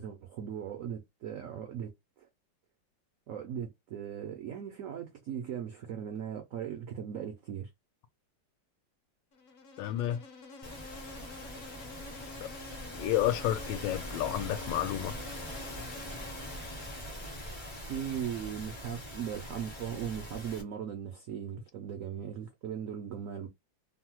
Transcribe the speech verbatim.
الخضوع، عقدة عقدة عقدة يعني في عقد كتير كده مش فاكرها، لأن أنا قارئ الكتاب بقالي كتير. تمام. ايه اشهر كتاب لو عندك معلومة؟ في متحف بالحمقى ومتحف بالمرضى النفسيين، الكتاب ده جميل، الكتابين دول جمال.